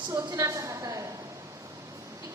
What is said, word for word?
सोचना चाहता है।